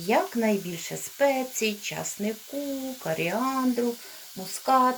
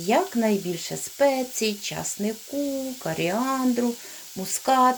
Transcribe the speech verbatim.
Якнайбільше спецій, часнику, коріандру, мускату.